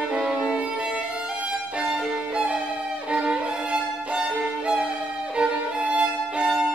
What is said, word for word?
(no speech)